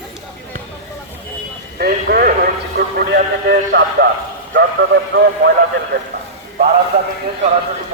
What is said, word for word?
dengue ও chikungunya থেকে সাবধান, যত্রতত্র ময়লা ফেলবেন না, বারান্দা থেকে সরাসরি